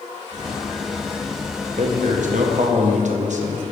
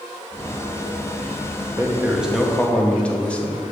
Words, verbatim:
There is no call on me to listen.